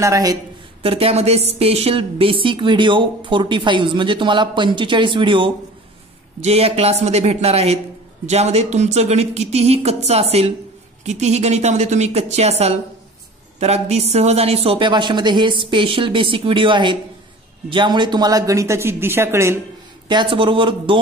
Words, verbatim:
आहेत तर त्यामध्ये special basic video forty five म्हणजे तुम्हाला पंचेचाळीस व्हिडिओ जे या क्लासमध्ये भेटणार आहेत, ज्यामध्ये तुमचं गणित कितीही कच्चं असेल, कितीही गणितामध्ये तुम्ही कच्चे असाल तर अगदी सहज आणि सोप्या भाषेमध्ये हे स्पेशल बेसिक व्हिडिओ आहेत, ज्यामुळे तुम्हाला गणिताची दिशा कळेल. त्याचबरोबर दोन